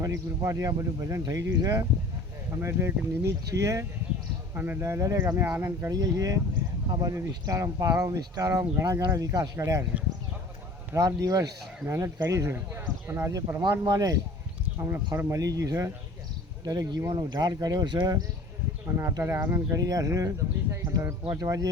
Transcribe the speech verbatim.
મારી કૃપાથી આ બધું ભજન થઈ રહ્યું છે. અમે તો એક નિમિત્ત છીએ અને દરેક અમે આનંદ કરીએ છીએ. આ બાજુ વિસ્તારમાં પહાડો વિસ્તારોમાં ઘણા ઘણા વિકાસ કર્યા છે. રાત દિવસ મહેનત કરી છે અને આજે પરમાત્માને અમને ફળ મળી ગયું છે. દરેક જીવોનો ઉદ્ધાર કર્યો છે અને અત્યારે આનંદ કરી રહ્યા છે. અત્યારે પાંચ વાગે